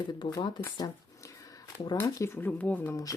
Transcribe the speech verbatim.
відбуватися у раків у любовному житті.